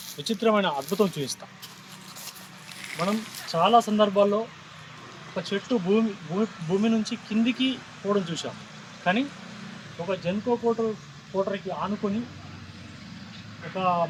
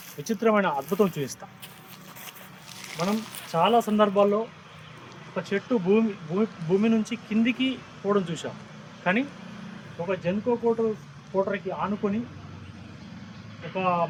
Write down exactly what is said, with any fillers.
విచిత్రమైన అద్భుతం చూపిస్తా. మనం చాలా సందర్భాల్లో ఒక చెట్టు భూమి భూమి భూమి నుంచి కిందికి పోవడం చూసాం, కానీ ఒక జెన్కో కోటర్ కోటర్కి ఆనుకొని ఒక